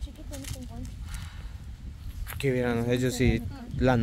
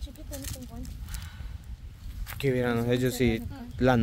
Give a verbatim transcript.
Qué verano, ellos sí, la